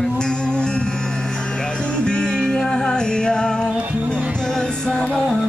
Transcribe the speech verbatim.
Biar aku bersama.